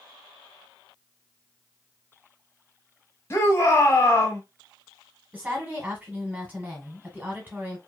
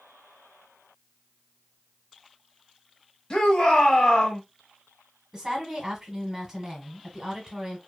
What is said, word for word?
The Saturday afternoon matinee at the auditorium